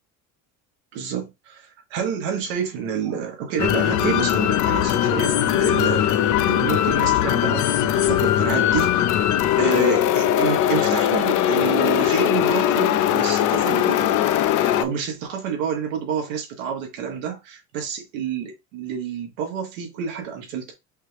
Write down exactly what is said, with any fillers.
بالضبط. هل هل شايف إن ال أوكي نبدأ أوكي نسأل هل شايف إن ال ممكن الناس تعترض في القناعات دي آآ يمكن في الأحيان غير مبرر بس أو مش الثقافة اللي برّه، لإن برضه برّه في ناس بتعارض الكلام ده، بس ال لل برّه في كل حاجة unfiltered.